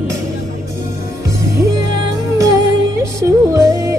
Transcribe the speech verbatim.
眼泪是为